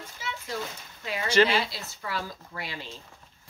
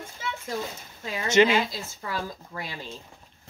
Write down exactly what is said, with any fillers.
So, Claire, Jimmy. That is from Grammy.